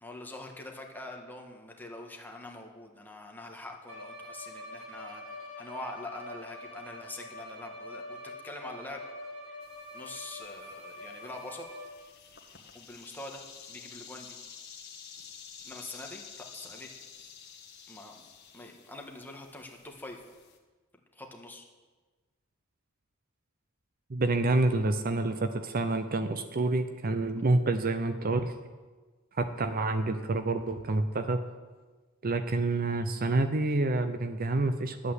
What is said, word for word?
هو اللي ظهر كده فجأة قال لهم ما تقلقوش، انا موجود، انا انا هلحقكم لو انتوا حاسين ان احنا هنقع، لا انا اللي هجيب، انا اللي هسجل، انا اللي هعمل. وانت بتتكلم على لاعب نص آه، يعني بيلعب وسط وبالمستوى ده بيجيب الاجوان دي. انما السنه دي لا، السنه دي ما, ما انا بالنسبه لي حتى مش من التوب فايف في خط النص. بلينجهام السنة اللي فاتت فعلا كان أسطوري، كان منقذ زي ما أنت قلت، حتى مع إنجلترا برضه كمنتخب. لكن السنة دي بلينجهام مفيش خالص.